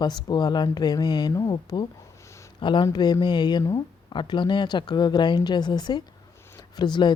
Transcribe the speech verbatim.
పసుపు అలాంటివి ఏమీ వేయను, ఉప్పు అలాంటివి ఏమీ వేయను. అట్లనే చక్కగా గ్రైండ్ చేసేసి ఫ్రిడ్జ్లో